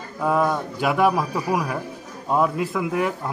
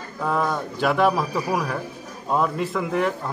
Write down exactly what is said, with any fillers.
ज़्यादा महत्वपूर्ण है और निस्संदेह